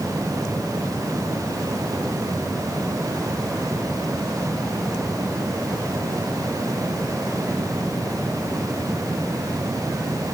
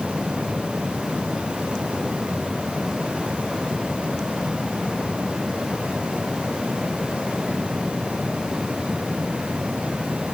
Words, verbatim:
(no speech)